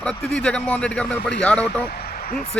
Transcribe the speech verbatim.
ప్రతిదీ జగన్మోహన్ రెడ్డి గారి మీద పడి ఏడవటం